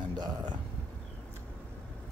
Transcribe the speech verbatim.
And uh,